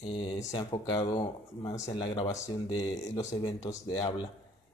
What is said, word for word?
eh, se ha enfocado más en la grabación de los eventos de habla.